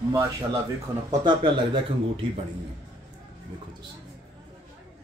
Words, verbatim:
माशाल्लाह वेखो ना पता पे लगता कि अंगूठी बनी है। देखो तुसी